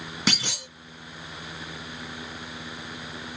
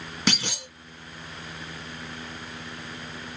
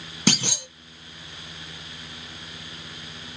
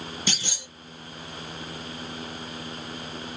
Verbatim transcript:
(no speech)